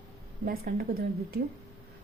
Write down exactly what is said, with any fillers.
मैं स्कंड को जरा देती हूँ।